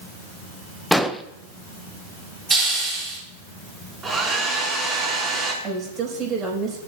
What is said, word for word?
I was still seated on Miss